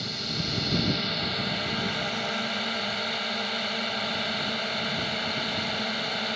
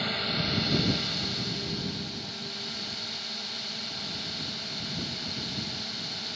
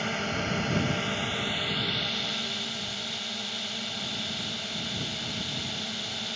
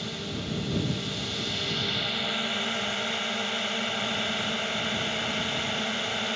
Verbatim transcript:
(no speech)